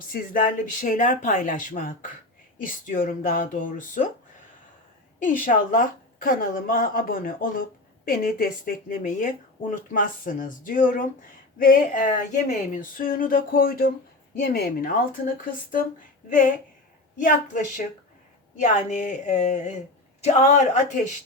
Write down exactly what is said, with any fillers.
Sizlerle bir şeyler paylaşmak istiyorum daha doğrusu. İnşallah kanalıma abone olup beni desteklemeyi unutmazsınız diyorum. Ve e, yemeğimin suyunu da koydum. Yemeğimin altını kıstım ve yaklaşık yani e, ağır ateş